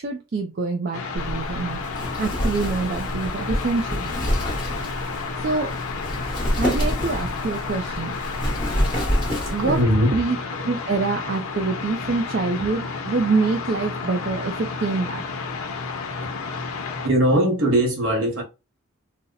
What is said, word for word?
should keep going back to these and actually learn that these are essential. So, I'd like to ask you a question. What pre-COVID era activity from childhood would make life better if it came back? You know, in today's world, if I